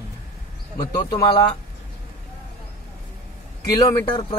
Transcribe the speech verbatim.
मग तो तुम्हाला किलोमीटर